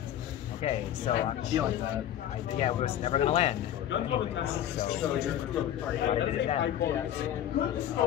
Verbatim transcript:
Okay, so I'm feeling the idea was never going to land anyways, so I did it then.